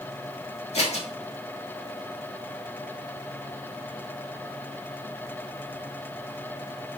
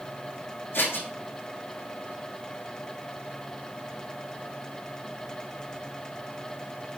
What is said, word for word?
(no speech)